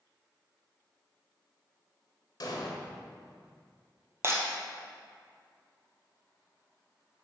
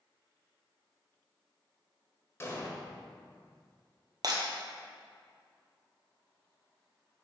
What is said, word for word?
(no speech)